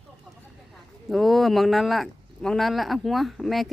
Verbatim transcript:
โอ้มองนั่นละมองนั่นละหัวแม่